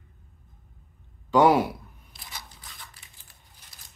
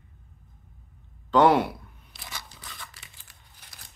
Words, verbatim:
Boom.